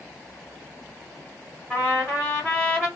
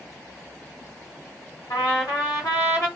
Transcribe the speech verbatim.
(no speech)